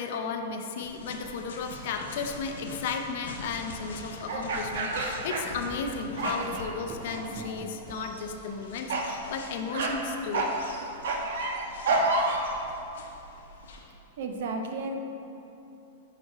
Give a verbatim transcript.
they're all messy, but the photograph captures my excitement and sense of accomplishment. It's amazing how the photos can freeze not just the moments but emotions too. Exactly, and